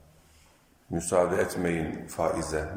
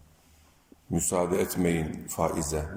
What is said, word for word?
Müsaade etmeyin faize.